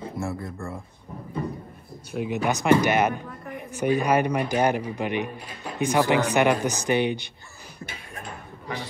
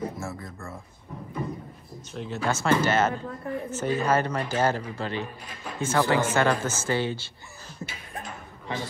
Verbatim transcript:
No good, bro. It's really good. That's my dad. Say hi to my dad, everybody. He's helping set up the stage.